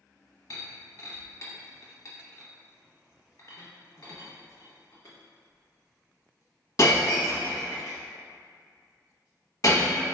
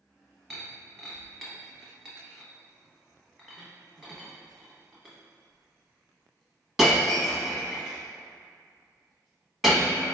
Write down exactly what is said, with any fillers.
(no speech)